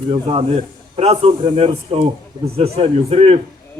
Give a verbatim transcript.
związany pracą trenerską w Zrzeszeniu Zryw.